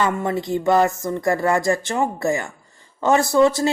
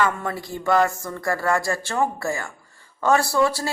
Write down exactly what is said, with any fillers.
अम्मन की बात सुनकर राजा चौंक गया और सोचने